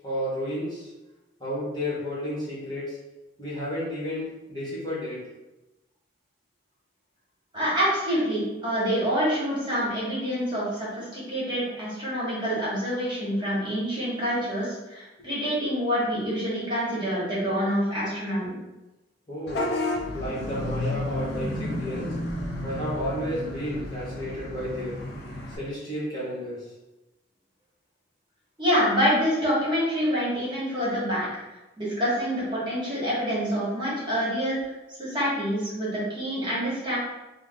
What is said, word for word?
or ruins out there holding secrets we haven't even deciphered yet. Uh, absolutely. Uh, they all showed some evidence of sophisticated astronomical observation from ancient cultures, predating what we usually consider the dawn of astronomy. Oh, like the Maya or the Egyptians, I have always been fascinated by their celestial calendars. Yeah, but this documentary went even further back, discussing the potential evidence of much earlier societies with a keen understanding